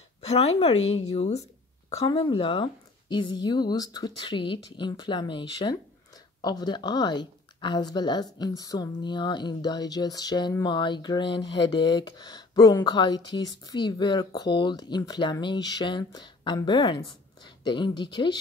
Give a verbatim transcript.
Primary use, common law is used to treat inflammation of the eye, as well as insomnia, indigestion, migraine, headache, bronchitis, fever, cold, inflammation, and burns. The indication